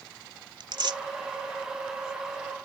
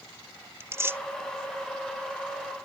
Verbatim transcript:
(no speech)